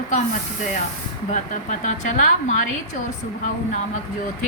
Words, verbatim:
का मच गया। पता चला मारीच और सुबाहु नामक जो थे